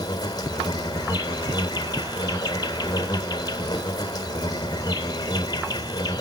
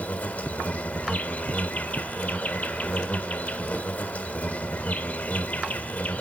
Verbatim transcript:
(no speech)